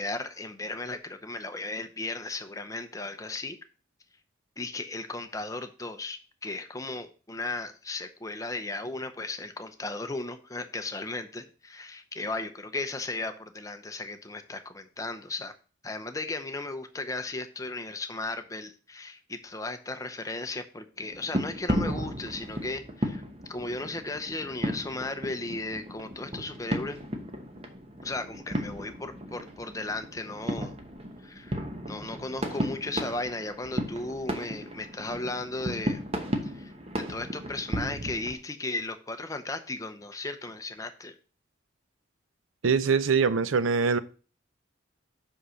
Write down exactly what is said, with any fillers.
quedar en vérmela, creo que me la voy a ver el viernes seguramente o algo así. Dije El Contador dos, que es como una secuela de ya una, pues El Contador uno, casualmente. Que va, yo creo que esa se lleva por delante, esa que tú me estás comentando. O sea, además de que a mí no me gusta casi esto del universo Marvel y todas estas referencias, porque, o sea, no es que no me gusten, sino que como yo no sé casi del universo Marvel y de como todos estos superhéroes, o sea, como que me voy por, por, por delante, no, no, no conozco mucho esa vaina. Ya cuando tú me, me estás hablando de, de todos estos personajes que diste y que los Cuatro Fantásticos, ¿no es cierto? Mencionaste. Sí, sí, sí, yo mencioné el